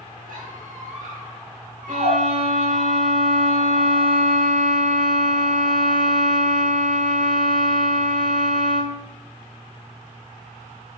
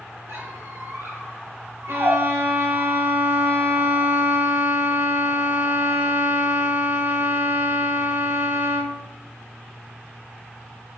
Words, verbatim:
(no speech)